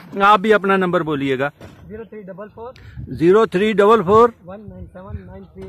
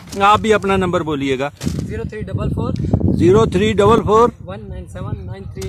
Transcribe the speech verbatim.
आप भी अपना नंबर बोलिएगा। Zero three double four zero three double four one nine seven nine three